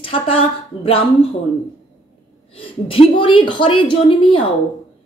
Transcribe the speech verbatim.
ছাতা ব্রাহ্মণ। ধীবরী ঘরে জন্মিয়াও